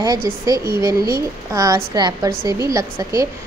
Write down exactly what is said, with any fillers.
है जिससे evenly scraper से भी लग सके।